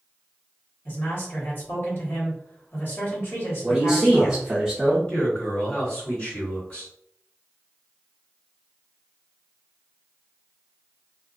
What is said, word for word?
His master had spoken to him of a certain treatise. What do you see? asked Featherstone. Dear girl, how sweet she looks.